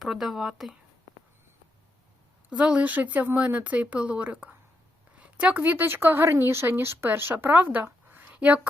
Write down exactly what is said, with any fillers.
продавати. Залишиться в мене цей пилорик. Ця квіточка гарніша, ніж перша, правда? Як